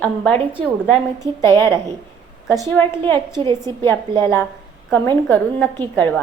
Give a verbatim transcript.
आंबाडीची उडदा मेथी तयार आहे. कशी वाटली आजची रेसिपी आपल्याला कमेंट करून नक्की कळवा.